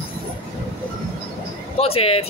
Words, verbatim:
多謝。